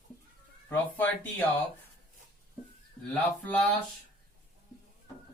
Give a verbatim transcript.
property of Laplace